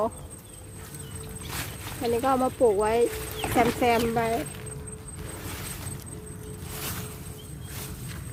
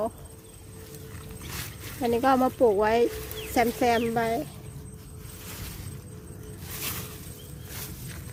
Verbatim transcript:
อันนี้ก็เอามาปลูกไว้แซมๆไป